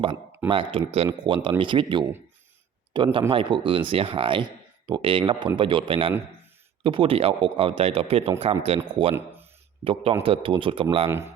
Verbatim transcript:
บัติมากจนเกินควรตอนมีชีวิตอยู่จนทำให้ผู้อื่นเสียหายตัวเองรับผลประโยชน์ไปนั้นคือผู้ที่เอาอกเอาใจต่อเพศตรงข้ามเกินควรยกย่องเทิดทูนสุดกำลัง